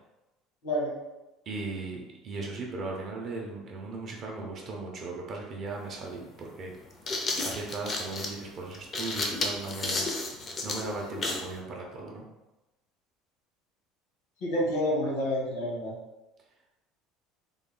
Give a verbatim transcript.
claro. Y, y eso sí, pero al final el, el mundo musical me gustó mucho. Lo que pasa es que ya me salí, porque a cierta edad, como bien dices, por los estudios y tal, no me, no me daba el tiempo muy bien para todo, ¿no? Sí, te entiendo completamente, la verdad.